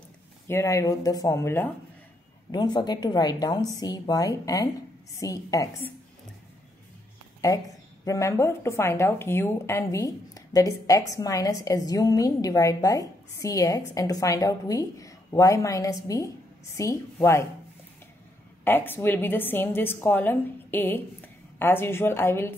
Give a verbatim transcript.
Here I wrote the formula. Don't forget to write down C Y and C X. X, remember to find out U and V, that is X minus assumed mean divided by C X, and to find out V, Y minus B, C Y. X will be the same this column A. As usual, I will